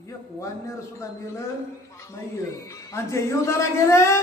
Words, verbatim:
एक वानर सुद्धा गेलं नाहीये आणि जे योद्धाला गेले